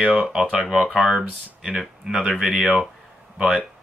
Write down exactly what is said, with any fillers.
I'll talk about carbs in a, another video, but